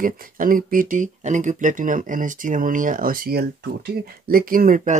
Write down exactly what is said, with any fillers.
ठीक है, यानी कि पीटी यानी कि प्लेटिनम, एनएच थ्री अमोनिया और सी एल टू। ठीक है, लेकिन मेरे पास